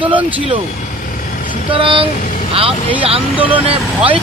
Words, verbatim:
আন্দোলন ছিল, সুতরাং এই আন্দোলনে ভয়